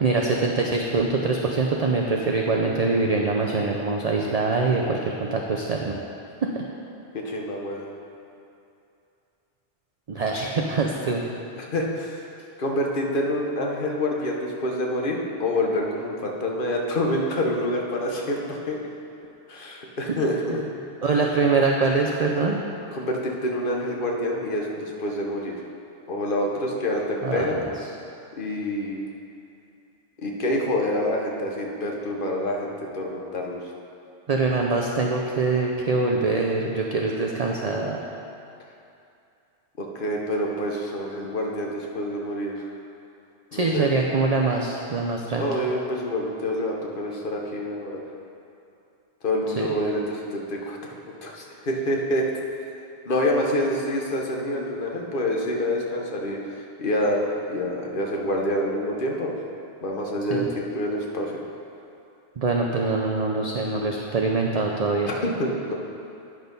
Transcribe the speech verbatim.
Mira, setenta y seis punto tres por ciento también prefiere igualmente vivir en la mansión hermosa, aislada y de cualquier contacto externo. Qué chimba, weón. Dale, vas tú. ¿Convertirte en un ángel guardián después de morir o volver como un fantasma y atormentar un lugar para siempre? O la primera, ¿cuál es, perdón? Convertirte en un ángel guardián y eso después de morir. O la otra es quedarte en pena Ah, y, y qué y joder a la gente así, perturbar a la gente, tormentarlos. pero en ambas tengo que, que volver, yo quiero es descansar. Ok, pero pues ángel guardián después de morir. No Sí, sé. sería como la más, la más No, tranqui. yo pues igualmente le va a tocar estar aquí, ¿no? Todo el mundo Sí. obviamente setenta y cuatro puntos. No, y además si, es- si estás en nivel de un ángel, puedes ir a descansar y, y, a, y, a, y a ser guardián al mismo tiempo. Va más allá del Sí. tiempo y del espacio. Bueno, pues no, no, no, no sé, no lo he experimentado todavía.